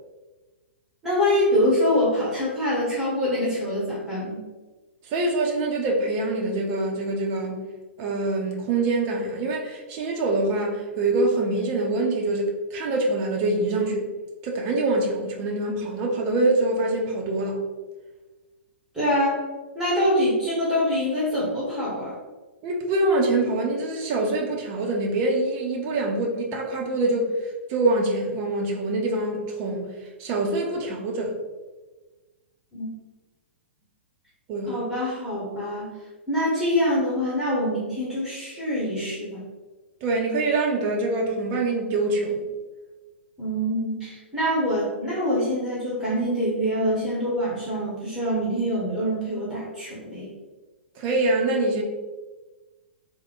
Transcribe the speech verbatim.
那万一比如说我跑太快了，超过那个球了咋办呢？所以说现在就得培养你的这个这个这个呃空间感呀，因为新手的话有一个很明显的问题就是看到球来了就迎上去，就赶紧往球球那地方跑，然后跑到位了之后发现跑多了。对啊，那到底这个到底应该怎么跑啊？你不要往前跑啊，你这是小碎步调整，你别一一步两步，一大跨步的就就往前往往球那地方冲，小碎步调整。嗯，好吧，好吧，那这样的话，那我明天就试一试吧。对，你可以让你的这个同伴给你丢球。嗯，那我那我现在就赶紧得约了，现在都晚上了，不知道明天有没有人陪我打球嘞？可以啊，那你先